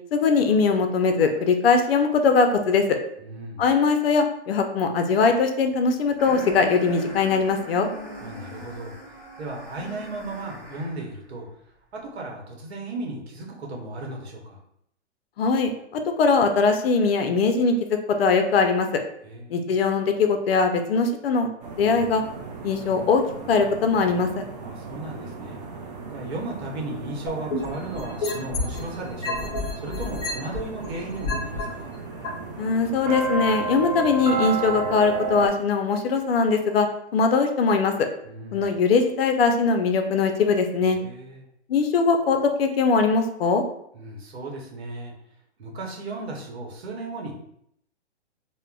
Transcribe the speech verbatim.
すぐに意味を求めず繰り返し読むことがコツです。うん。曖昧さや余白も味わいとして楽しむと詩がより身近になりますよ。あ、なるほど。では、曖昧なまま読んでいると、後から突然意味に気づくこともあるのでしょうか？はい。後から新しい意味やイメージに気づくことはよくあります。へえ。日常の出来事や別の詩との出会いが印象を大きく変えることもあります。あ、そうなんですね。では、読むたびに印象が変わるのは詩の面白さでしょうか？それとも戸惑いの原因にもなりますかね？うーん、そうですね。読むたびに印象が変わることは詩の面白さなんですが、戸惑う人もいます。うん。その揺れ自体が詩の魅力の一部ですへね。え。印象が変わった経験はありますか？うん、そうですね。昔読んだ詩を数年後に